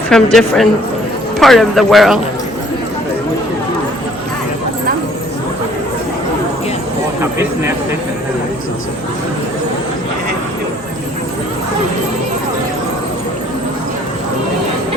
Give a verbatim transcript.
from different part of the world.